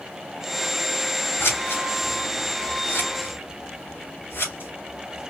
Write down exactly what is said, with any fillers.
(no speech)